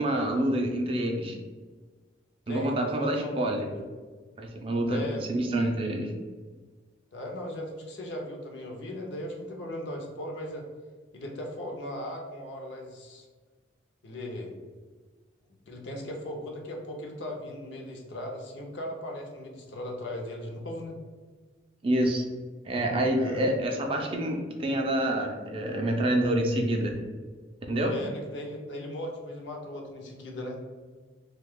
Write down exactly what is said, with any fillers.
uma luta entre eles. Não vou contar, só vou dar spoiler. Vai ser uma luta É, sinistra entre eles. tá, não, já, acho que você já viu também, eu vi, né? Daí eu acho que não tem problema dar o spoiler, mas é, ele até fo- na água, uma hora lá, eles, ele, ele pensa que é fogo, daqui a pouco ele tá vindo no meio da estrada, assim, o cara aparece no meio da estrada atrás dele de novo, né? Isso. É, aí, é, essa parte que, que tem a da é, metralhadora em seguida. Entendeu? É, né? Que daí ele, daí ele morre, depois ele mata o outro em seguida, né?